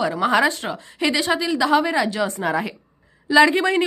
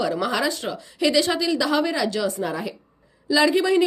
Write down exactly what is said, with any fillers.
महाराष्ट्र हे देशातील दहावे राज्य असणार आहे. लाडकी बहीण